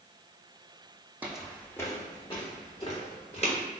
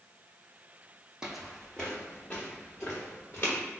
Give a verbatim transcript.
(no speech)